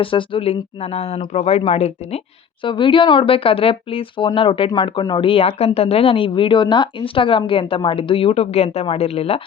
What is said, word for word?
ಎಸ್ದು link ನಾನು ನಾನು provide ಮಾಡಿರ್ತೀನಿ. ಸೊ ವಿಡಿಯೋ ನೋಡಬೇಕಾದ್ರೆ ಪ್ಲೀಸ್ ಫೋನ್ನ ರೊಟೇಟ್ ಮಾಡ್ಕೊಂಡು ನೋಡಿ. ಯಾಕಂತಂದರೆ ನಾನು ಈ ವಿಡಿಯೋನ ಇನ್ಸ್ಟಾಗ್ರಾಮ್ಗೆ ಅಂತ ಮಾಡಿದ್ದು, ಯೂಟ್ಯೂಬ್ಗೆ ಅಂತ ಮಾಡಿರಲಿಲ್ಲ.